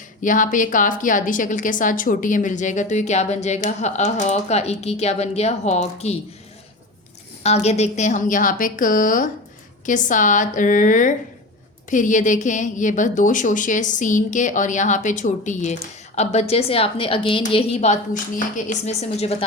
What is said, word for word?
यहाँ पे ये काफ की आधी शक्ल के साथ छोटी है मिल जाएगा, तो ये क्या बन जाएगा, ह अ ह का इकी क्या बन गया, हॉकी। आगे देखते हैं हम यहाँ पे क के साथ र, फिर ये देखें ये बस दो शोशे सीन के और यहाँ पे छोटी है। अब बच्चे से आपने अगेन यही बात पूछनी है कि इसमें से मुझे बता